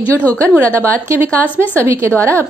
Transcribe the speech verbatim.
एकजुट होकर मुरादाबाद के विकास में सभी के द्वारा